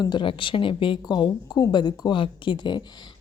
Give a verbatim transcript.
ಒಂದು ರಕ್ಷಣೆ ಬೇಕು, ಅವಕ್ಕೂ ಬದುಕೋ ಹಕ್ಕಿದೆ.